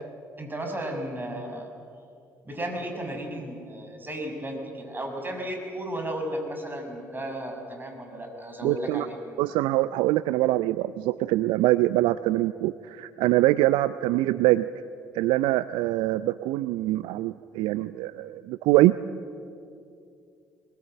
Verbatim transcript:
أنت مثلًا بتعمل إيه تمارين زي الplank كده، أو بتعمل إيه تقول وأنا أقول لك مثلًا ده تمام والّا لأ، أزوّد بُص لك أنا عليه؟ بُص أنا هاقول هاقول لك أنا بالعب إيه بقى بالضبط في ال لمّا آجي بالعب تمارين core. أنا باجي ألعب تمرين الplank اللي أنا آآ باكون على ال يعني بكوعي